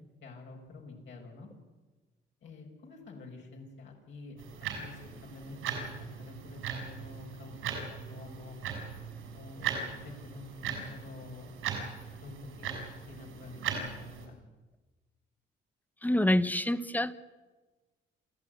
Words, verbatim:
Chiaro, però mi chiedo, no, ehm, come fanno gli scienziati a fare rispettamente tutte le molecole nel campo dell'uomo, uhm, che conoscono prodotti fatti naturalmente? Allora gli scienziat